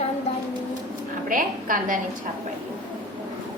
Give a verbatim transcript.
આપણે કાંદાની છાપ પાડીએ.